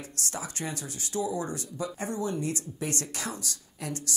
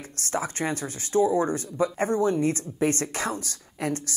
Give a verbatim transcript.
stock transfers or store orders, but everyone needs basic counts, and